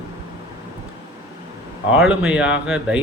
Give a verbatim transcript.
ஆளுமையாக தை